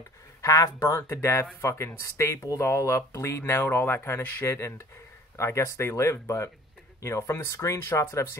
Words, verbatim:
half burnt to death, fucking stapled all up, bleeding out, all that kind of shit, and I guess they lived, but, you know, from the screenshots that I've seen